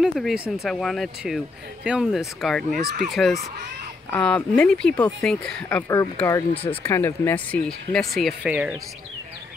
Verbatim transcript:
One of the reasons I wanted to film this garden is because uh, many people think of herb gardens as kind of messy, messy affairs.